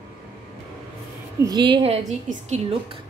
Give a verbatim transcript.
ये है जी इसकी लुक।